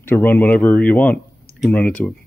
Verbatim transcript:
to run whenever you want. You can run it to